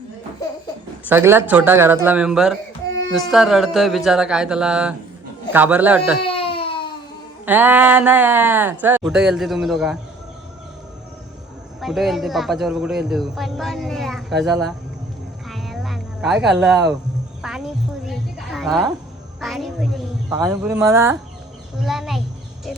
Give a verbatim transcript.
सगळ्यात छोटा घरातला मेंबर नुसता रडतोय बिचारा, काय त्याला घाबरलाय वाटतं. नाही चल. कुठे गेलते तुम्ही दोघा? कुठे गेलते पप्पाच्या बरोबर? कुठे गेलते तू? काय झाला? काय खाल्लं? पाणीपुरी. हा पाणीपुरी. पाणीपुरी मला तुला नाही.